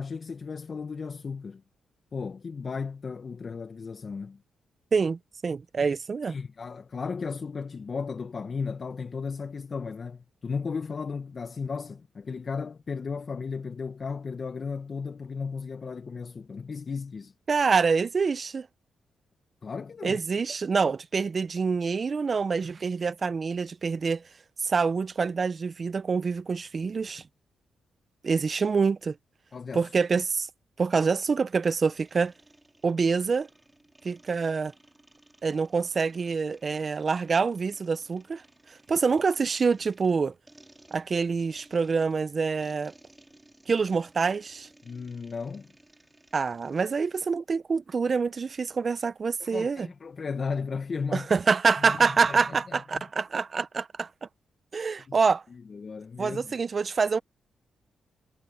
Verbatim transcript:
Achei que você estivesse falando de açúcar. Pô, que baita ultra-relativização, né? Sim, sim, é isso mesmo. Sim, a- claro que açúcar te bota dopamina, tal, tem toda essa questão, mas, né? Tu nunca ouviu falar de um, assim, nossa, aquele cara perdeu a família, perdeu o carro, perdeu a grana toda porque não conseguia parar de comer açúcar. Não existe isso. Cara, existe. Claro que não. Existe. Não, de perder dinheiro, não, mas de perder a família, de perder saúde, qualidade de vida, convívio com os filhos. Existe muito. Por causa de Porque a açúcar. pessoa, por causa de açúcar, porque a pessoa fica obesa, fica, é, não consegue, é, largar o vício do açúcar. Pô, você nunca assistiu, tipo, aqueles programas, é, Quilos Mortais? Não. Ah, mas aí você não tem cultura, é muito difícil conversar com Eu não você. tenho propriedade para afirmar. Ó, Mentira agora, vou fazer meu o Deus. seguinte, vou te fazer